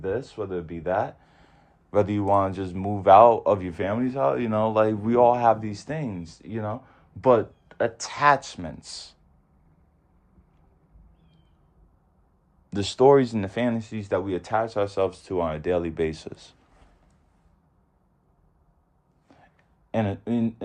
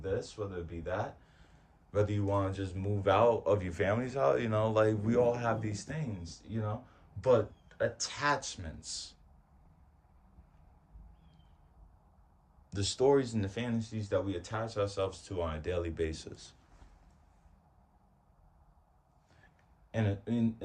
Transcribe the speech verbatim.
this, whether it be that, whether you want to just move out of your family's house, you know, like we all have these things, you know, but attachments, the stories and the fantasies that we attach ourselves to on a daily basis. And, and